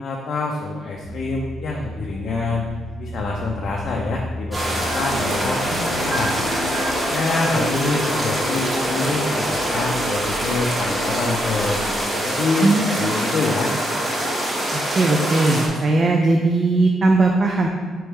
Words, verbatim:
atau sirup es krim yang lebih ringan bisa langsung terasa ya di beberapa daerah terdekat. Dan bagi seperti ini merupakan produksi kantoran tuh. Jadi seperti itu ya. Oke, oke. Saya jadi tambah paham